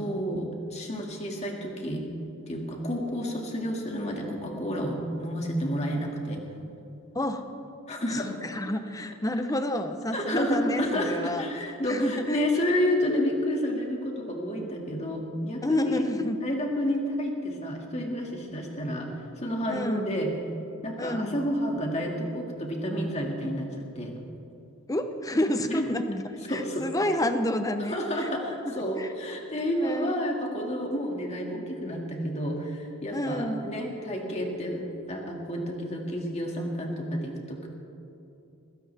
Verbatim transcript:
私の小さい時っていうか、高校卒業するまでコカ・コーラを飲ませてもらえなくて。あ、そっか。なるほど。さすがだね、それは。ね、それを言うとね、びっくりされることが多いんだけど、逆に大学に入ってさ、一人暮らししだしたら、その反応で、なんか朝ごはんがダイエットコークとビタミン剤みたいになっちゃって。うそうなんだ。すごい反動だね。そう。で、今はやっぱ子供もね、だいぶ大きくなったけど、やっぱね、体型って、あ、こういう時々授業参観とかで行くと